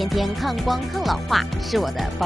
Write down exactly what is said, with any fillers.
天天抗光抗老化是我的宝